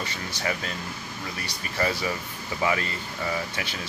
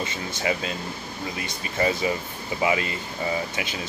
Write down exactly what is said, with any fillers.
Emotions have been released because of the body uh, tension is